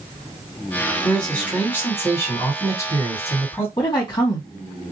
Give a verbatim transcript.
There is a strange sensation often experienced in the... What have I come?